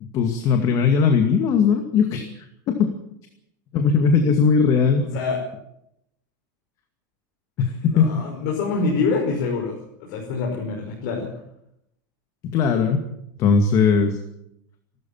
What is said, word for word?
Pues la primera ya la vivimos, ¿no? Yo creo. La primera ya es muy real. O sea, no, no somos ni libres ni seguros. O sea, esta es la primera, la clara. Claro. Entonces,